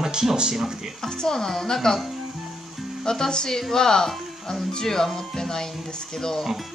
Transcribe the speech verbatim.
ま機能してなくて。あ、そうなの。なんか、うん、私はあの銃は持ってないんですけど、うん